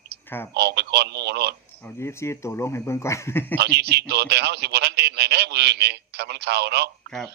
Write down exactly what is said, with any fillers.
ครับออกไปก้อนหมู่โลดเอายี่สิบสี่ตัวลงให้เบิ่งก่อนเอายี่สิบสี่ตัวแต่เฮาสิบ่ทันเด่นให้ได้มื้อนี่คันมันเข้าเนาะครับ